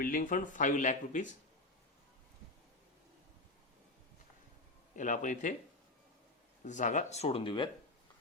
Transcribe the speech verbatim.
Building fund five lakh rupees, याला आपण इथे जागा सोडून देऊयात.